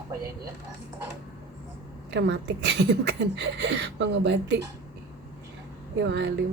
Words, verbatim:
Apa ya ini ya? Rematik bukan mengobati. Ya alim.